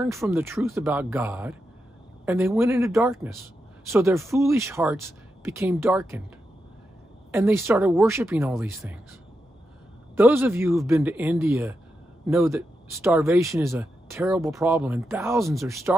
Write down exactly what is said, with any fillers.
turned from the truth about God, and they went into darkness. So their foolish hearts became darkened, and they started worshiping all these things. Those of you who've been to India know that starvation is a terrible problem, and thousands are starving.